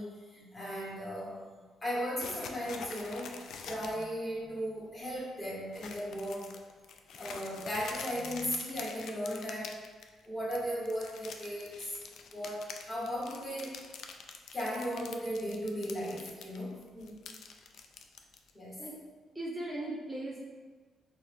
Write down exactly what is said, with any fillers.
and uh, I also sometimes, you know, try to help them in their work. Uh, that way I can see, I can learn that what are their work ethics, what, how, how do they carry on with their day-to-day life, you know? Yes. Like, is there any place